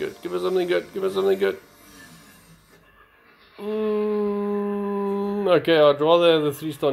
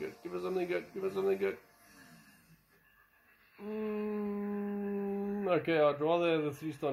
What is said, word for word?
Good. Give us something good. Give us something good. Mm, okay, I'll draw the, the three star.